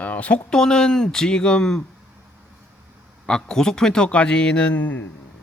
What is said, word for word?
어, 속도는 지금 막 고속 포인터까지는